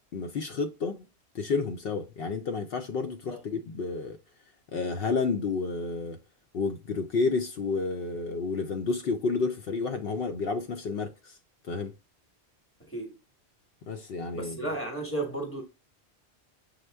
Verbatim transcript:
مفيش خطة تشيلهم سوا. يعني انت ما ينفعش برضو تروح بالظبط. تجيب آه، آه، هالاند و وجروكيريس و... وليفاندوسكي وكل دول في فريق واحد، ما هم بيلعبوا في نفس المركز، فاهم؟ اكيد. بس بس يعني لا يعني انا شايف برضو